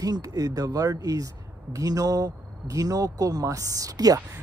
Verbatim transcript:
think the word is gyno gynecomastia.